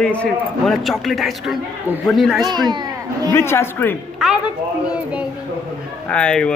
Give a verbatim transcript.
Want a chocolate ice cream or vanilla ice cream? Which ice cream? I want vanilla. I want